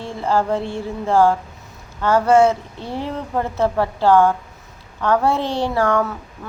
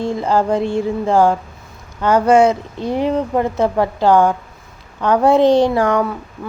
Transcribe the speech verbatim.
அவர் இருந்தார். அவர் இழிவுபடுத்தப்பட்டார். அவரே நாம்